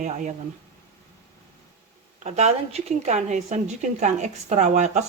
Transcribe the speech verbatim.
ayadana haddaadan jikinkan haysan jikinkan extra waay qas